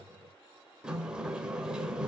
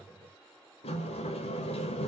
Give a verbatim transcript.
(no speech)